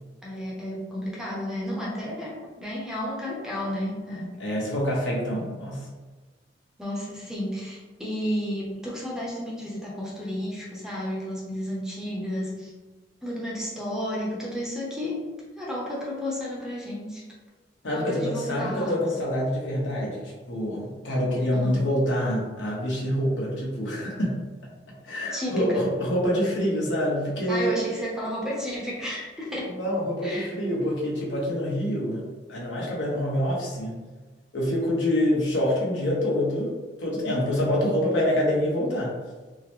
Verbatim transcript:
É é complicado, né. Não, até ganhar em real não tá legal, né. É. É, se for café então, nossa. Nossa, sim. E tô com saudade também de visitar pontos turísticos, sabe, aquelas coisas antigas, monumento histórico, tudo isso que a Europa proporciona pra gente. Sabe que eu Vontade de tô sabe voltar que eu lá. tô com saudade de verdade? Tipo, cara, eu queria muito Hã. voltar a vestir roupa, tipo, ro Típica. ro roupa de frio, sabe, Ah, eu porque achei que você ia falar roupa típica. Não, roupa de frio, porque, tipo, aqui no Rio, ainda mais trabalhando no home office, eu fico de short o dia todo, todo tempo. Eu só boto roupa pra ir na academia e voltar.